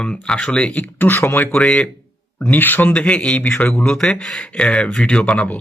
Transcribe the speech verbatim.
আসলে একটু সময় করে নিঃসন্দেহে এই বিষয়গুলোতে ভিডিও বানাবো।